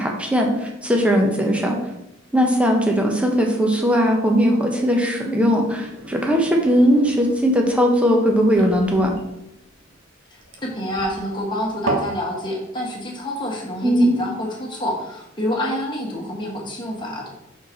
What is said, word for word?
卡片自身减少。那像这种消退复苏啊或灭火器的使用，只看视频实际的操作会不会有难度啊？视频啊是能够帮助大家了解，但实际操作时容易紧张或出错，比如按压力度和灭火器用法